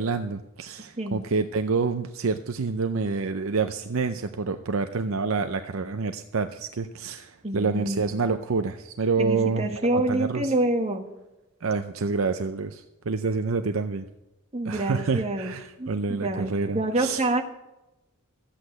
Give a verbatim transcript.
hablando. Como Sí. que tengo cierto síndrome de, de abstinencia por, por haber terminado la, la carrera universitaria. Es que la, la universidad es Mm, una locura, es mero montaña Felicitaciones de rusa. nuevo. Ay, muchas gracias, Luz. Felicitaciones a ti también. Gracias. Hola, la Ya, carrera. ya, ya,